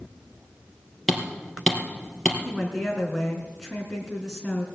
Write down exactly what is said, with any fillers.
He went the other way, tramping through the snow